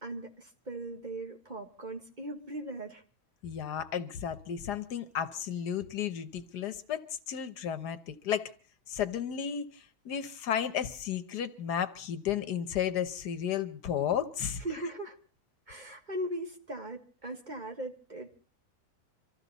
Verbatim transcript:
and spill their popcorns everywhere. Yeah, exactly. Something absolutely ridiculous but still dramatic. Like, suddenly we find a secret map hidden inside a cereal box. And we stare, uh, stare at it